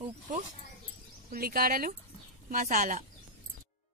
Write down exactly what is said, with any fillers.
ఉప్పు, ఉల్లికాడలు, మసాలా.